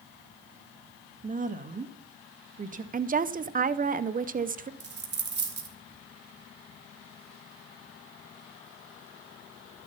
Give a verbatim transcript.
Madam, return. And just as Ivra and the witches... Tr